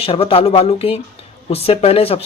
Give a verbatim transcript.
शरबत आलू बालू की। उससे पहले सबसे